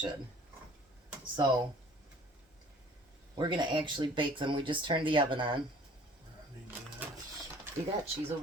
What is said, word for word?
So we're going to actually bake them. We just turned the oven on. You got cheese over